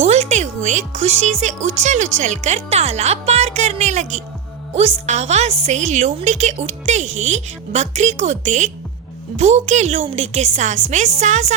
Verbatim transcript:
बोलते हुए खुशी से उछल उछल कर तालाब पार करने लगी। उस आवाज से लोमड़ी के उठते ही बकरी को देख भूखे लोमड़ी के सांस में सांस